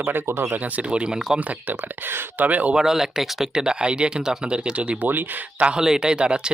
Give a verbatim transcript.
পারে, কোথাও ভ্যাকেন্সির পরিমাণ কম থাকতে পারে। তবে ওভারঅল একটা এক্সপেক্টেড আইডিয়া কিন্তু আপনাদেরকে যদি বলি তাহলে এটাই দাঁড়াচ্ছে